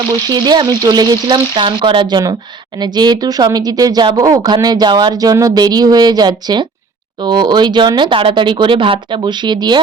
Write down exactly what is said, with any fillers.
বসিয়ে দিয়ে আমি চলে গেছিলাম স্নান করার জন্য, মানে যেহেতু সমিতিতে যাব ওখানে যাওয়ার জন্য দেরি হয়ে যাচ্ছে, তো ওই জন্যে তাড়াতাড়ি করে ভাতটা বসিয়ে দিয়ে